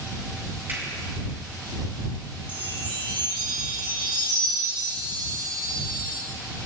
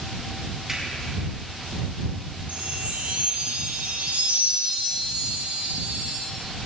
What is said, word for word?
(no speech)